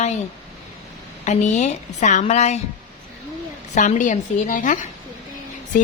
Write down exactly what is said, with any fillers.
อันนี้สามอะไรสามเหลี่ยมสีอะไรคะ